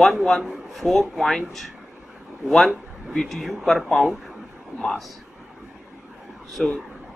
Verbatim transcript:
one hundred fourteen point one B T U per pound mass. So